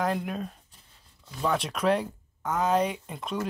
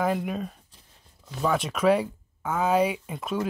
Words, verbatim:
Of Roger Craig. I included